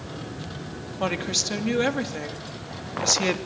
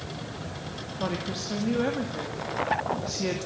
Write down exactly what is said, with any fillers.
Monte Cristo knew everything, as he had